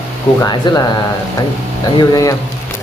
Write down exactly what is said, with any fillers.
Cô gái rất là đáng, đáng yêu nha anh em.